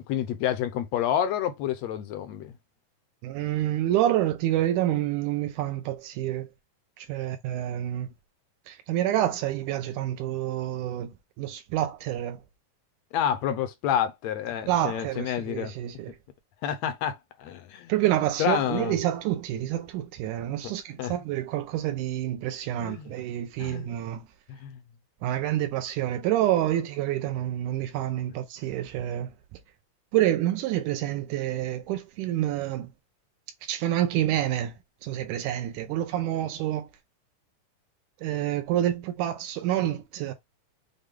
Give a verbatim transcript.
Quindi ti piace anche un po' l'horror oppure solo zombie? Mm, l'horror, ti dico la verità, non, non mi fa impazzire. Cioè, ehm, la mia ragazza gli piace tanto lo splatter. Ah, proprio splatter, eh, ce, ce Splatter, n'è a sì, dire. sì, sì. Proprio una passione. Lei li Strano. sa tutti, li sa tutti, eh. Non sto scherzando, è qualcosa di impressionante. Lei film ha una grande passione, però io ti dico la verità, non, non mi fanno impazzire. Cioè. Pure, non so se è presente quel film eh, che ci fanno anche i meme, non so se è presente, quello famoso, eh, quello del pupazzo, non It.